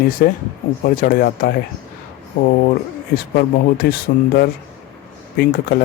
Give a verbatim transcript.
से ऊपर चढ़ जाता है और इस पर बहुत ही सुंदर पिंक कलर